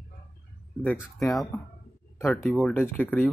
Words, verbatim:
देख सकते हैं आप थर्टी वोल्टेज के करीब